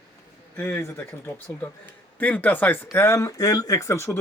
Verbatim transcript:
এই যে দেখেন ড্রপ সোলটা তিনটা সাইজ, এম এল এক্সেল, শুধু